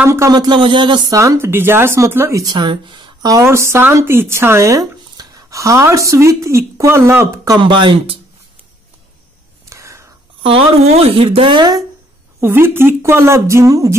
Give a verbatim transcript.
काम का मतलब हो जाएगा शांत, डिजायर्स मतलब इच्छाएं, और शांत इच्छाएं hearts with equal love combined, और वो हृदय विथ इक्वल लव जिन